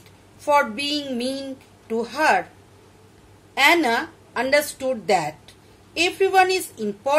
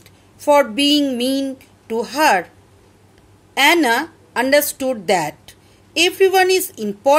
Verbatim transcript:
for being mean to her. Anna understood that everyone is important